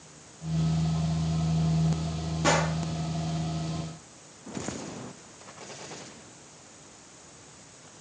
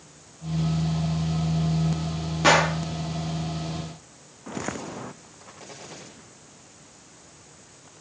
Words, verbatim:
(no speech)